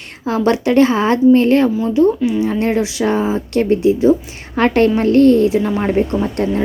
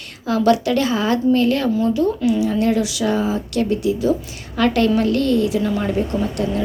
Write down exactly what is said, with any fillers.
Birthday ಆದಮೇಲೆ ಅಮ್ಮೋದು ಹನ್ನೆರಡು ವರ್ಷಕ್ಕೆ ಬಿದ್ದಿದ್ದು. ಆ ಟೈಮಲ್ಲಿ ಇದನ್ನು ಮಾಡಬೇಕು ಮತ್ತು ಹನ್ನೆರಡು